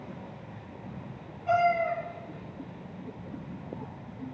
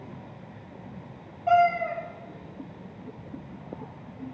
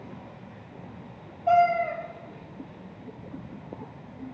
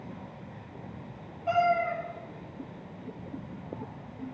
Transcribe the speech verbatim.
(no speech)